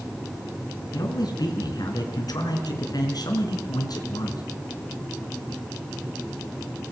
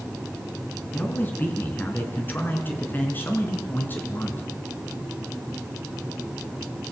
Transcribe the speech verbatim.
It always beat me how they've been trying to defend so many points at once.